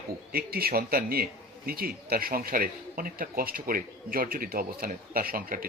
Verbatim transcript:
একটি সন্তান নিয়ে নিজেই তার সংসারে অনেকটা কষ্ট করে জর্জরিত অবস্থানে তার সংসারটি